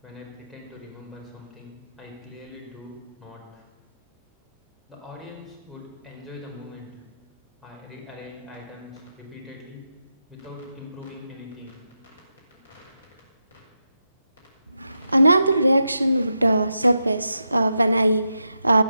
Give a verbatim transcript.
When I pretend to remember something I clearly do not. The audience would enjoy the moment. I rearrange items repeatedly without improving anything. Another reaction would uh, surface uh, when I uh,